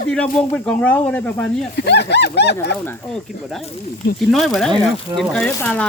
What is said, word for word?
ที่เราวงเป็นของเราอะไรประมาณนี้ไม่ได้นะเล่านะโอ้กินบ่ได้กินน้อยบ่ได้กินไก่ตาลา